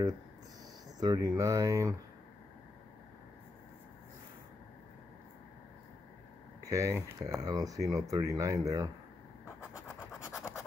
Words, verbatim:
thirty-nine. Okay, I don't see no thirty-nine there.